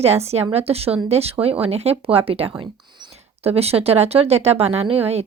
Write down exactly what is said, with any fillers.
যাচ্ছি আমরা তো সন্দেশ হই, অনেকে পোয়া পিঠা হই, তবে সচরাচর যেটা বানানো হয়